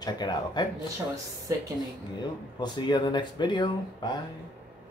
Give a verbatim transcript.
check it out, okay? That show is sickening. Yep. We'll see you in the next video. Bye.